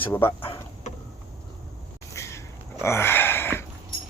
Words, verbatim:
sa baba. Ah.